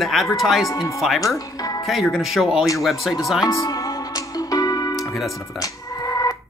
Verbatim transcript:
To advertise in Fiverr, okay, you're going to show all your website designs. Okay, that's enough of that.